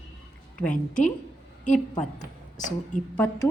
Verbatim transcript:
Twenty ಇಪ್ಪತ್ತು. So ಇಪ್ಪತ್ತು